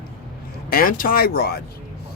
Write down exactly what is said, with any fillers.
and tie rods